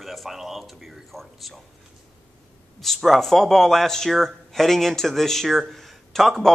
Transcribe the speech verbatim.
for that final out to be recorded. So, uh, fall ball last year, heading into this year, talk about